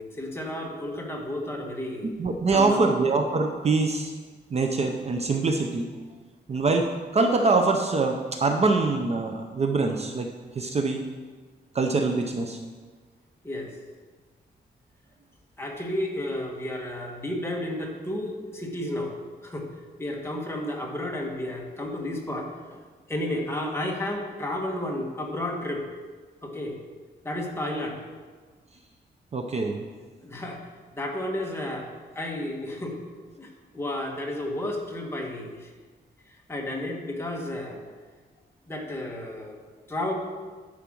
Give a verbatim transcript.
Silchar, Kolkata, both are very They offer they offer peace, nature, and simplicity. And while Kolkata offers uh, urban uh, vibrance like history, cultural richness. yes. Actually, uh, we are uh, deep dived in the two cities now. We are come from the abroad and we are come to this part. Anyway, uh, I have traveled one abroad trip. Okay, that is Thailand. Okay. That one is uh, I wow, that is the worst trip I I done it because uh, that uh, travel